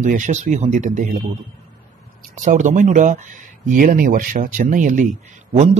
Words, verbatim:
ಒಂದು ಯಶಸ್ವಿ ಹೊಂದಿದೆಂದೇ ಹೇಳಬಹುದು. ಸಾವಿರದ ಒಂಬೈನೂರ ಏಳನೇ ವರ್ಷ ಚೆನ್ನೈಯಲ್ಲಿ ಒಂದು